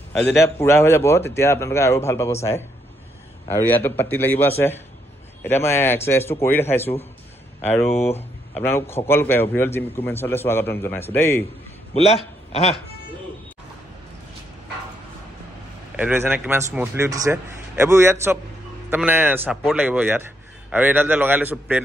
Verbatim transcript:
আৰু যেতিয়া পুৰা হৈ যাব তেতিয়া আপোনালোকে আৰু ভাল পাব চাই আৰু ইয়াতো পাতি লাগিব আছে এটা মই এক্সাৰসাইজটো কৰি দেখাইছো আৰু আপোনালোক সকলোকে অভিৰল জিম ইকুইপমেন্টছলৈ স্বাগতম জনাইছো দেই বুলা আহা এটো যেনে কিমান স্মুথলি উঠিছে এবোৰ ইয়াত সব তাৰমানে সাপোৰ্ট লাগিব ইয়াত আৰু এডাল যে লগাই লৈছো প্লেট